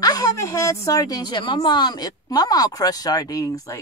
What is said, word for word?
I haven't had sardines yet. My mom, it, my mom crushed sardines. Like